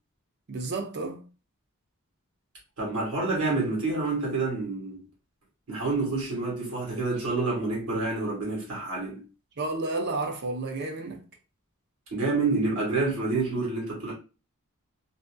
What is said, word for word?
بالظبط اه. طب ما الحوار ده جامد، ما تيجي انا وانت كده ن- نحاول نخش نودي في واحده كده ان شاء الله لما نكبر يعني وربنا يفتحها علينا. ان شاء الله، يلا عارفه والله جاي منك. جاي مني نبقى جيران في مدينه نور اللي انت بتقول